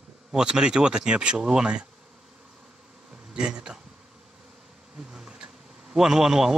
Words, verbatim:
Вот, смотрите, вот от нее пчелы, вон они. Где они там? Вон, вон, вон.